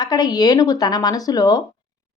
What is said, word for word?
అక్కడ ఏనుగు తన మనసులో